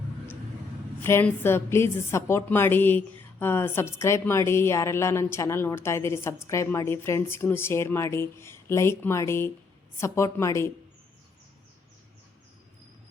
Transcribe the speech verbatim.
Friends please support ಮಾಡಿ, subscribe ಮಾಡಿ. ಯಾರೆಲ್ಲ ನನ್ನ ಚಾನಲ್ ನೋಡ್ತಾ ಇದ್ದೀರಿ ಸಬ್ಸ್ಕ್ರೈಬ್ ಮಾಡಿ, ಫ್ರೆಂಡ್ಸ್ಗೂ ಶೇರ್ ಮಾಡಿ, ಲೈಕ್ ಮಾಡಿ, ಸಪೋರ್ಟ್ ಮಾಡಿ.